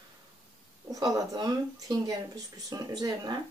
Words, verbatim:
ufaladığım finger bisküsünün üzerine